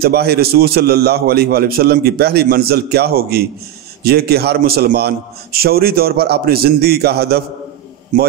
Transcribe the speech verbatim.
इत्तिबाए रसूल सल्लल्लाहु अलैहि वसल्लम की पहली मंजिल क्या होगी? ये कि हर मुसलमान शऊरी तौर पर अपनी ज़िंदगी का हदफ